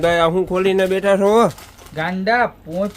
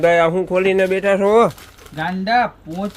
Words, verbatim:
ગયા હું ખોલીને બેઠા છો ગાંડા પોંચ